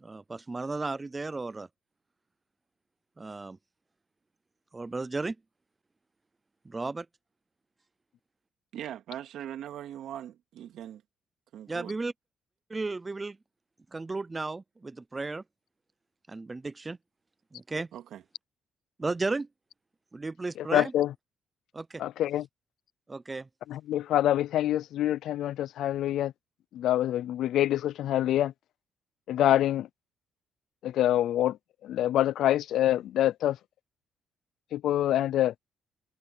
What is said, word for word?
Uh, Pastor Maranatha, are you there or uh, or Brother Jerry? Robert? Yeah, Pastor, whenever you want, you can Yeah, we conclude. will, we will we will conclude now with the prayer and benediction. Okay, Okay. Brother Jerry, would you please Yes, pray? Pastor. Okay, Okay. okay. Heavenly Father, we thank you this video time you want us. Hallelujah. That was a great discussion. Hallelujah. Regarding like uh, what about the Christ uh, death of people and uh,